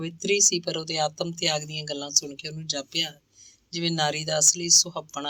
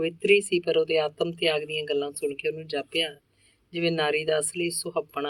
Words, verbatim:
ਪਵਿੱਤਰੀ ਸੀ, ਪਰ ਉਹਦੇ ਆਤਮ ਤਿਆਗ ਦੀਆਂ ਗੱਲਾਂ ਸੁਣ ਕੇ ਉਹਨੂੰ ਜਾਪਿਆ ਜਿਵੇਂ ਨਾਰੀ ਦਾ ਅਸਲੀ ਸੁਹੱਪਣਾ